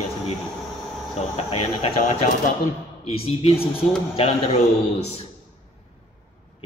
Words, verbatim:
sendiri. So tak payah nak kacau-kacau apa pun, isi bin susu, jalan terus.